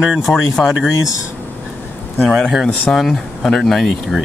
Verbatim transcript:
one hundred forty-five degrees, and then right here in the sun, one hundred ninety degrees.